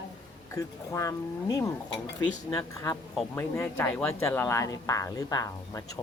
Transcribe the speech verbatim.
คือความนิ่มของฟิชนะครับผมไม่แน่ใจว่าจะละลายในปากหรือเปล่ามาช